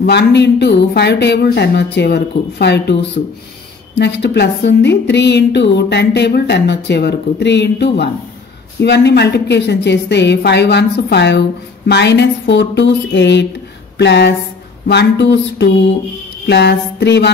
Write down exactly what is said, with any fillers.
One into five table ten వచ్చే వరకు five twos. Next plus ఉంది three into ten table ten వచ్చే వరకు త్రీ ఇంటూ వన్. ఇవన్నీ మల్టిప్లికేషన్ చేస్తే five ones five minus four twos eight plus one twos two plus three one